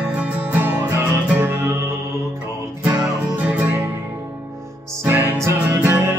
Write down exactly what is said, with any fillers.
On a hill called Calvary stands a